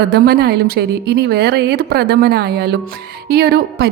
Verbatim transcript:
പ്രഥമനായാലും ശരി, ഇനി വേറെ ഏത് പ്രഥമനായാലും ഈ ഒരു